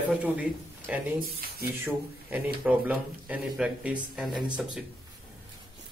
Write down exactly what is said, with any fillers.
refer to the any issue, any problem, any practice and any substitute